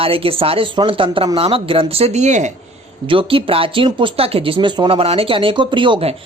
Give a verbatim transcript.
सारे के सारे स्वर्ण तंत्रम नामक ग्रंथ से दिए हैं, जो कि प्राचीन पुस्तक है जिसमें सोना बनाने के अनेकों प्रयोग हैं।